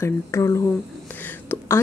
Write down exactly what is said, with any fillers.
Control हो। तो आज